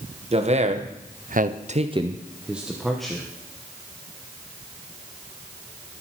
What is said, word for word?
Javert had taken his departure.